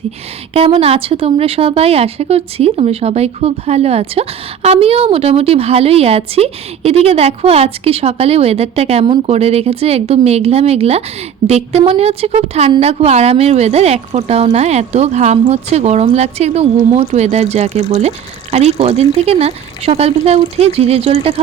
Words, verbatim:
কেমন আছো তোমরা সবাই? আশা করছি তোমরা সবাই খুব ভালো আছো, আমিও মোটামুটি ভালোই আছি। এদিকে দেখো আজকে সকালে ওয়েদারটা কেমন করে রেখেছে, একদম মেঘলা মেঘলা, দেখতে মনে হচ্ছে খুব ঠান্ডা, খুব আরামের ওয়েদার, এক ফোঁটাও না। এত ঘাম হচ্ছে, গরম লাগছে, একদম গুমোট ওয়েদার যাকে বলে। আর এই কদিন থেকে না সকালবেলা উঠে জিরে জলটা